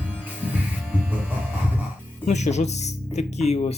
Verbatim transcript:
Ну що ж, ось такі ось